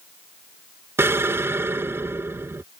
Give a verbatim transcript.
(no speech)